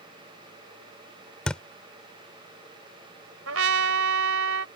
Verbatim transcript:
(no speech)